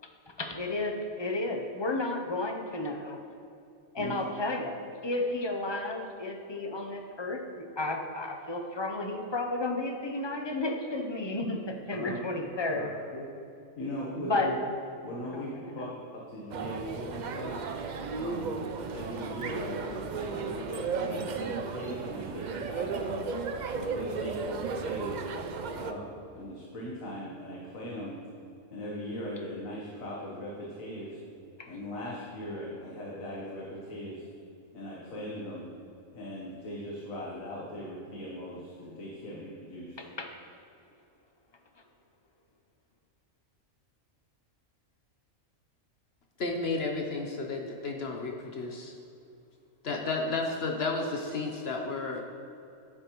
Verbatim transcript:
It is, it is. We're not going to know. And I'll tell you, is he alive? Is he on this earth? I, I feel strongly he's probably going to be at the United Nations meeting September twenty-third. You know, but when we talk about in the springtime, and I claim them, and every year I get a nice crop of red potatoes. And last year I had a bag of red potatoes, and I planted them, and they just rotted out. They were G M Os that they can't reproduce. They've made everything so that they don't reproduce. That that that's the that was the seeds that were